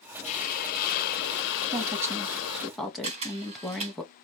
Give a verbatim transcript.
Don't touch me, she faltered, an imploring voice.